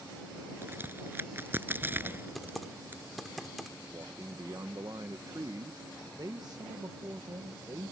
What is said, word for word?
Walking beyond the line of trees, they saw before them a